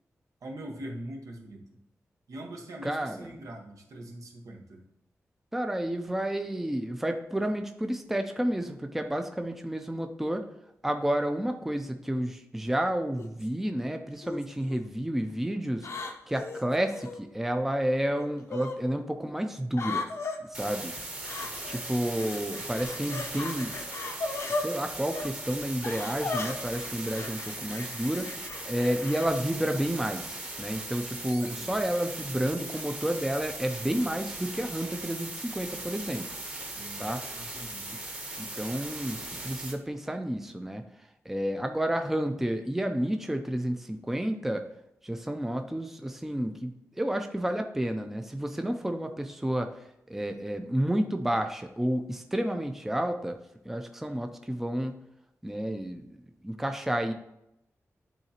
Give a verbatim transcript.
Ao meu ver, muito mais bonita. E ambas têm a mesma Cara, cilindrada de trezentos e cinquenta. cara, aí vai, vai puramente por estética mesmo, porque é basicamente o mesmo motor. Agora, uma coisa que eu j- já ouvi, né, principalmente em review e vídeos, que a Classic, ela é um, ela, ela é um pouco mais dura, sabe? Tipo, parece que tem, sei lá qual questão da embreagem, né? Parece que a embreagem é um pouco mais dura, é, e ela vibra bem mais, né? Então, tipo, só ela vibrando com o motor dela é bem mais do que a Hunter trezentos e cinquenta, por exemplo, tá? Então, precisa pensar nisso, né? É, agora, a Hunter e a Meteor trezentos e cinquenta já são motos, assim, que eu acho que vale a pena, né? Se você não for uma pessoa é, é, muito baixa ou extremamente alta, eu acho que são motos que vão, né, encaixar aí